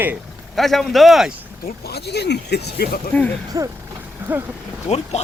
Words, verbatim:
다시 한 번 더. 돌 빠지겠네 지금. 돌이 빠.